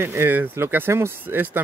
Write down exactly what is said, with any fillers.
Eh, lo que hacemos es también